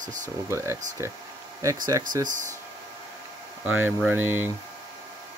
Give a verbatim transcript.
So we'll go to X. Okay, X-axis. I am running